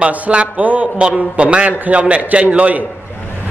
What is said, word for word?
slap ô bồn của man không nhom nè chênh lôi